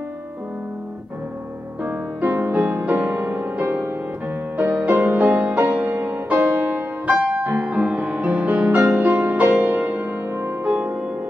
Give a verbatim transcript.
(no speech)